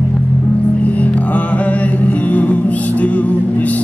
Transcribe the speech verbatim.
I used to be